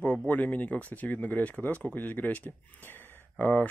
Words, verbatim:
более-менее, кстати, видно грязька, да, сколько здесь грязьки.